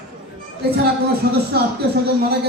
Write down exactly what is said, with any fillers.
এছাড়া কোনো সদস্য আত্মীয় স্বজন মারা গেলে